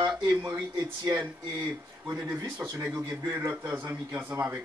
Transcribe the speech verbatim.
Emery Etienne et René Devis, parce que nous avons deux autres amis qui ensemble avec